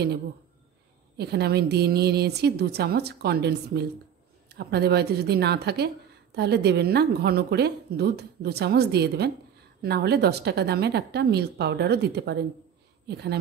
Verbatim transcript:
নেব। এখানে আমি দিয়ে নিয়ে নিয়েছি দু চামচ কনডেন্স মিল্ক। আপনাদের বাড়িতে যদি না থাকে তাহলে দেবেন না, ঘন করে দুধ দু চামচ দিয়ে দেবেন, না হলে দশ টাকা দামের একটা মিল্ক পাউডারও দিতে পারেন। এখানে